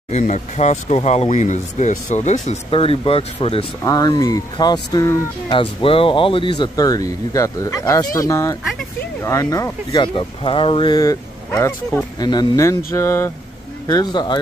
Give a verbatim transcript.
in the Costco Halloween is this. So this is thirty bucks for this army costume as well. All of these are thirty. You got the I astronaut. See. I can see it. I know. I you got the pirate. That's cool. And the ninja. Here's the